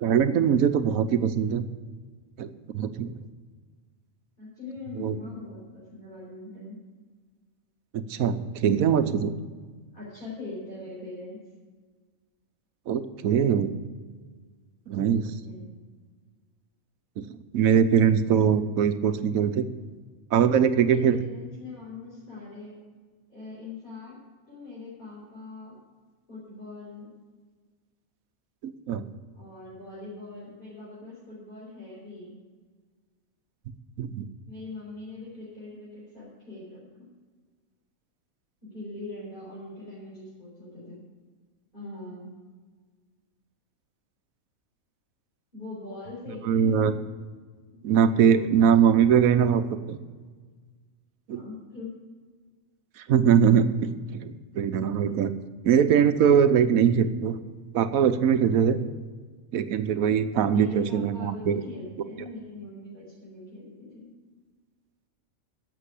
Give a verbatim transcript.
Badminton मुझे तो बहुत ही पसंद है। बहुत ही। वो। अच्छा। खेलते हैं वो अच्छे से। ओके। नाइस। मेरे पेरेंट्स तो कोई स्पोर्ट्स नहीं खेलते। अब पहले क्रिकेट मेरे खेलते। पेरेंट्स ने ऑलमोस्ट सारे, इनफैक्ट मेरे पापा फुटबॉल हाँ। और वॉलीबॉल, मेरे पापा के पास फुटबॉल है भी। मेरी मम्मी ने भी क्रिकेट विकेट सब खेल रखा। गिल्ली डंडा, और उनके टाइम में जो स्पोर्ट्स होते थे, हाँ, वो बॉल फेंकते हैं। अब ना पे ना मम्मी पे गई ना पापा पे। हाँ, क्यों? कोई ना होता। मेरे पेरेंट्स तो लाइक नहीं खेलते। पापा बचपन में खेलते थे, लेकिन फिर वही फैमिली मेरे प्रेशर है पापा वहाँ अभी पे भी हो खेलते हैं, गया। मेरी मम्मी बचपन में खेलती थी।